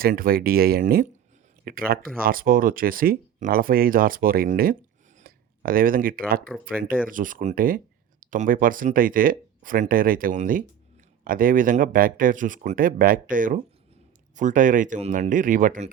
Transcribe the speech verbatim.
Seventy five DI అండి. ఈ tractor horse power వచ్చేసి నలభై ఐదు హార్స్ పవర్ అయింది. అదేవిధంగా ఈ ట్రాక్టర్ ఫ్రంట్ టైర్ చూసుకుంటే తొంభై పర్సెంట్ అయితే ఫ్రంట్ టైర్ అయితే ఉంది. అదేవిధంగా బ్యాక్ టైర్ చూసుకుంటే బ్యాక్ టైరు ఫుల్ టైర్ అయితే ఉందండి, రీబటన్